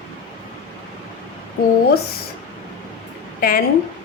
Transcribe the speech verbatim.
cos ten